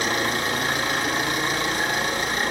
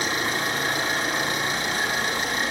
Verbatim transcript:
(no speech)